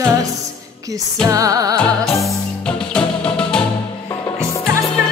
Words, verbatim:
quizás